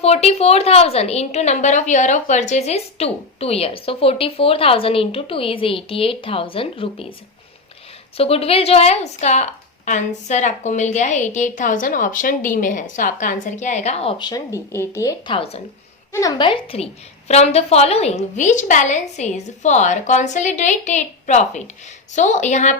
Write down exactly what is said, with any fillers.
forty-four thousand into number of year of purchase is two, two years. So forty-four thousand into two is eighty-eight thousand rupees. So goodwill जो है उसका answer आपको मिल गया है eighty-eight thousand, option D में है. सो so, आपका answer क्या आएगा? Option D, eighty-eight thousand. Number three. From the following, which balance is for consolidated profit? So यहाँ